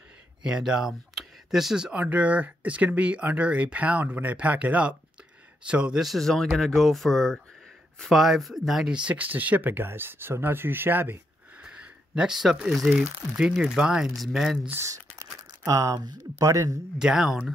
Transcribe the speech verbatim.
And um, this is under, it's going to be under a pound when I pack it up. So this is only going to go for five ninety-six to ship it, guys. So not too shabby. Next up is a Vineyard Vines men's um, button down